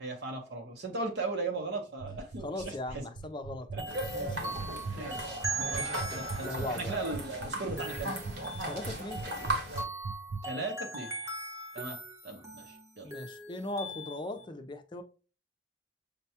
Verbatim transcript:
هي فعلا فراوله، بس انت قلت اول اجابه غلط ف خلاص يا عم احسبها غلط. احنا السكور بتاعنا كام؟ ثلاثة اتنين ثلاثة اتنين تمام تمام ماشي يلا. ماشي. ايه نوع الخضروات اللي بيحتوي